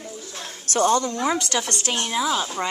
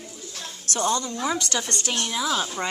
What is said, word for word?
So all the warm stuff is staying up, right?